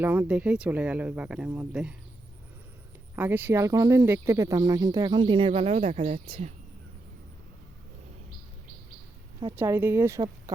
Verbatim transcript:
আমার দেখেই চলে গেল ওই বাগানের মধ্যে। আগে শিয়াল কোনোদিন দেখতে পেতাম না, কিন্তু এখন দিনের বেলাও দেখা যাচ্ছে। আর চারিদিকে সব